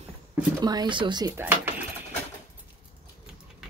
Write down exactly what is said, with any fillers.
May susi tayo.